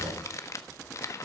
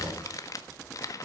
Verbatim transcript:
(no speech)